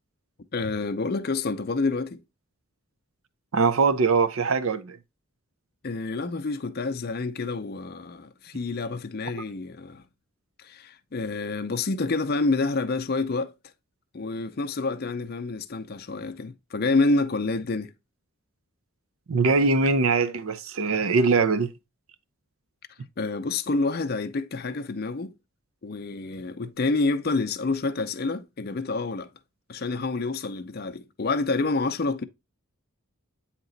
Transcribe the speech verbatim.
أه بقول لك يا اسطى، انت فاضي دلوقتي؟ انا فاضي، اه في حاجة ولا ايه؟ أه لا، مفيش. كنت عايز زهقان كده وفي لعبه في دماغي. أه بسيطه كده، فاهم؟ بنحرق بيها شويه وقت وفي نفس الوقت يعني فاهم بنستمتع شويه كده. فجاي منك ولا ايه الدنيا؟ جاي مني عادي، بس آه، ايه اللعبة دي؟ أه بص، كل واحد هيبيك حاجه في دماغه و... والتاني يفضل يسأله شويه اسئله اجابتها اه ولا عشان يحاول يوصل للبتاعه دي، وبعد تقريبا عشرة